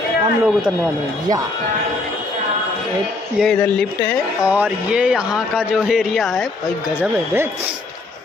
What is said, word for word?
हम लोग उतरने वाले हैं। या ये इधर लिफ्ट है और ये यहाँ का जो एरिया है भाई गजब है बे।